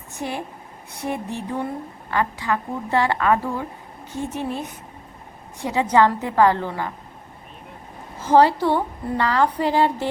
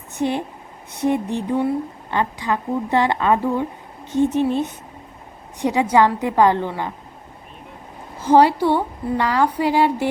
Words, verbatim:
সে সে দিদুন আর ঠাকুরদার আদর কী জিনিস সেটা জানতে পারল না। হয়তো না ফেরার